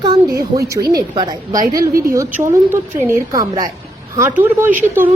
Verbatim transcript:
কাণ্ডে হইচই নেটপাড়ায়, viral video চলন্ত ট্রেনের কামরায়। হাঁটুর বয়সী তরুণ